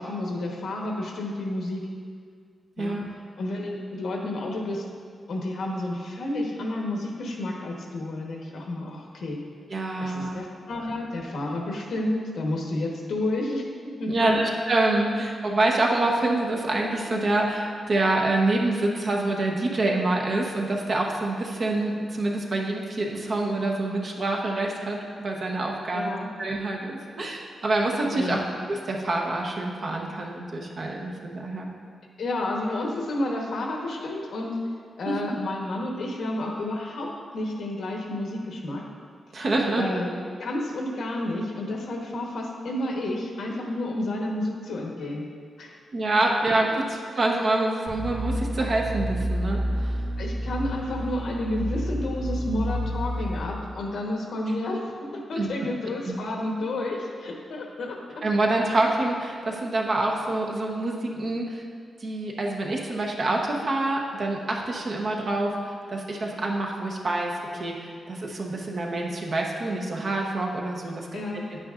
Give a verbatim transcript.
auch immer so, der Fahrer bestimmt die Musik. Ja. Ja. Und wenn du mit Leuten im Auto bist und die haben so einen völlig anderen Musikgeschmack als du, dann denke ich auch immer, ach, okay, das ist Ja. der Fahrer, der Fahrer bestimmt, da musst du jetzt durch. Ja, das stimmt. Wobei ich auch immer finde, dass eigentlich so der der, äh, Nebensitzer so der D J immer ist und dass der auch so 'n bisschen, zumindest bei jedem vierten Song oder so, Mitspracherecht hat, weil seine Aufgabe Ja, D J halt ist. Aber er muss natürlich auch ja. gucken, dass der Fahrer schön fahren kann und durchhalten, von daher. Ja, also bei uns ist immer der Fahrer bestimmt und äh, Mhm. mein Mann und ich, wir haben auch überhaupt nicht den gleichen Musikgeschmack. Äh, ganz und gar nicht. Und deshalb fahre fast immer ich, einfach nur um seiner Musik zu entgehen. Ja, ja, gut, manchmal muss man muss sich zu helfen wissen, ne? Ich kann einfach nur eine gewisse Dosis Modern Talking ab und dann ist bei mir der Geduldsfaden durch. Bei Modern Talking, das sind aber auch so so Musiken, die also, wenn ich zum Beispiel Auto fahre, dann achte ich schon immer drauf, dass ich was anmache, wo ich weiß, okay, das ist so 'n bisschen mehr Mainstream, weißt du, nicht so Hard Rock oder so, das gefällt Ja. mir